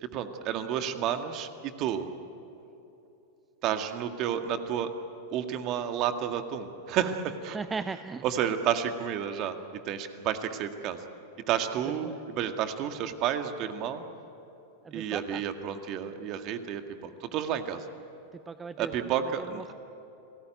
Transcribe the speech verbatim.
E pronto, eram duas semanas e tu estás no teu, na tua última lata de atum. Ou seja, estás sem comida já e tens, vais ter que sair de casa. E estás tu, imagina, estás tu, os teus pais, o teu irmão a e, a, e, a, pronto, e, a, e a Rita e a Pipoca. Estão todos lá em casa. A pipoca vai ter a pipoca